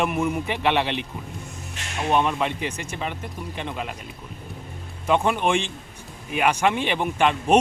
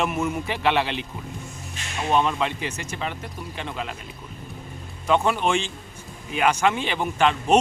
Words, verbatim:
মুরমুকে গালাগালি করলো, ও আমার বাড়িতে এসেছে বেড়াতে, তুমি কেন গালাগালি করলে? তখন ওই আসামি এবং তার বউ